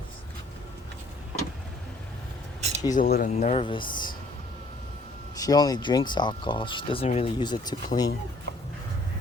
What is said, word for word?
She's a little nervous. She only drinks alcohol. She doesn't really use it to clean.